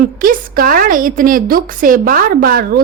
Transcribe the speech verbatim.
किस कारण इतने दुख से बार बार रो